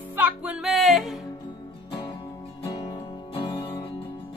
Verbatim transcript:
fuck with me.